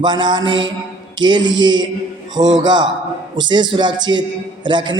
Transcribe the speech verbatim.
बनाने के लिए होगा, उसे सुरक्षित रखने